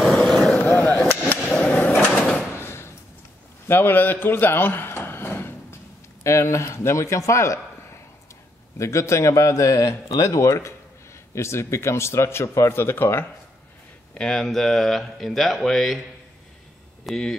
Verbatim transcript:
Alright. Now we'll let it cool down, and then we can file it. The good thing about the lead work is that it becomes structural part of the car, and uh, in that way, you